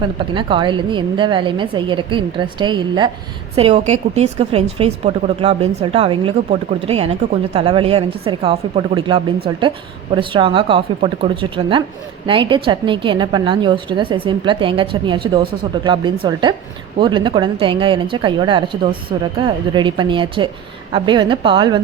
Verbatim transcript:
வந்து பார்த்திங்கன்னா காலையிலேருந்து எந்த வேலையுமே செய்யறதுக்கு இன்ட்ரெஸ்ட்டே இல்லை. சரி ஓகே குட்டீஸ்க்கு ஃப்ரெஞ்ச் ஃப்ரைஸ் போட்டு கொடுக்கலாம் அப்படின்னு சொல்லிட்டு அவங்களுக்கு போட்டு கொடுத்துட்டு எனக்கு கொஞ்சம் தலைவலியாக இருந்துச்சு. சரி காஃபி போட்டு குடிக்கலாம் அப்படின்னு சொல்லிட்டு ஒரு ஸ்ட்ராங்காக காஃபி போட்டு குடிச்சிட்டு இருந்தேன். நைட்டு சட்னிக்கு என்ன பண்ணலான்னு யோசிச்சுட்டு இருந்தேன். சரி சிம்பிளாக தேங்காய் சட்னி அரைச்சி தோசை சுட்டுக்கலாம் அப்படின்னு சொல்லிட்டு ஊர்லேருந்து கொண்டு வந்து தேங்காய் அரைச்சி கையோடு அரைச்சி தோசை சுடுறக்கு இது ரெடி பண்ணியாச்சு. அப்படியே வந்து பால் வந்து